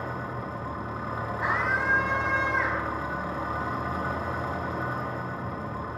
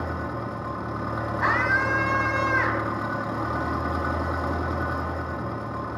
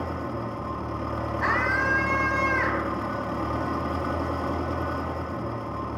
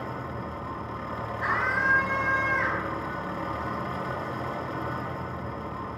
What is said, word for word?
(no speech)